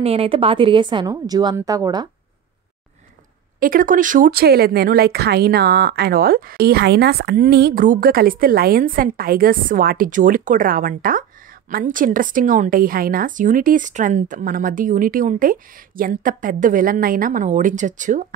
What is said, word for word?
నేనైతే బాగా తిరిగేసాను జూ అంతా కూడా. ఇక్కడ కొన్ని షూట్ చేయలేదు నేను, లైక్ హైనా అండ్ ఆల్. ఈ హైనాస్ అన్నీ గ్రూప్గా కలిస్తే లయన్స్ అండ్ టైగర్స్ వాటి జోలికి కూడా రావంట. మంచి ఇంట్రెస్టింగ్గా ఉంటాయి ఈ హైనాస్. యూనిటీ స్ట్రెంగ్త్, మన మధ్య యూనిటీ ఉంటే ఎంత పెద్ద విలన్ అయినా మనం ఓడించవచ్చు.